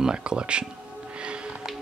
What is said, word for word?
my collection.